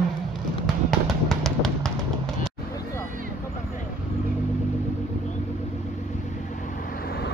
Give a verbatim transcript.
(no speech)